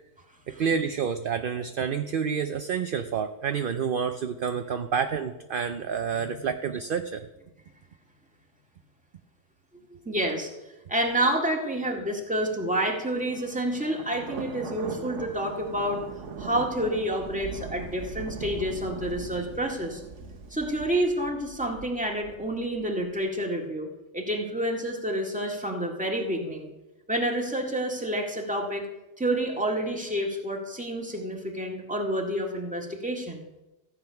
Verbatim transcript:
It clearly shows that understanding theory is essential for anyone who wants to become a competent and uh, reflective researcher. Yes, and now that we have discussed why theory is essential, I think it is useful to talk about how theory operates at different stages of the research process. So, theory is not just something added only in the literature review, it influences the research from the very beginning. When a researcher selects a topic, theory already shapes what seems significant or worthy of investigation.